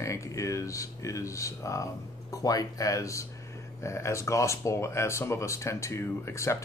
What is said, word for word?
think is is um, quite as as gospel as some of us tend to accept